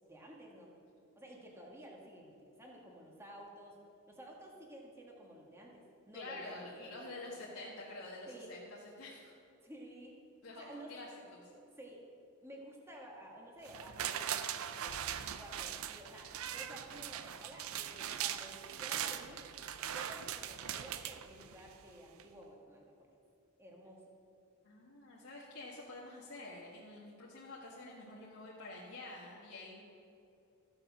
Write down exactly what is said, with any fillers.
de antes, ¿no? O sea, y que todavía lo siguen utilizando, como los autos. Los autos siguen siendo como los de antes. No claro, los, los de los setenta, creo, de los sí. sesenta, setenta. Sí. Los o sea, clásicos. Sí. Me gusta, no sé, hermoso. Ah, ¿sabes qué? Eso podemos hacer. En mis próximas vacaciones mejor yo me voy para allá y ahí